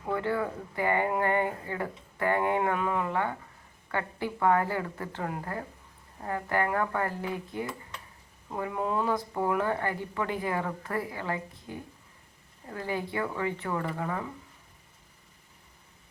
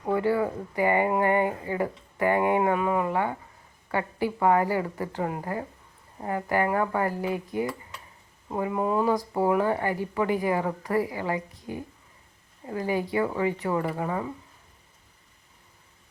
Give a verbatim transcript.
ഒരു തേങ്ങ എടു തേങ്ങയിൽ നിന്നുള്ള കട്ടിപ്പാൽ എടുത്തിട്ടുണ്ട്. തേങ്ങാപ്പാലിലേക്ക് ഒരു മൂന്ന് സ്പൂണ് അരിപ്പൊടി ചേർത്ത് ഇളക്കി ഇതിലേക്ക് ഒഴിച്ചു കൊടുക്കണം.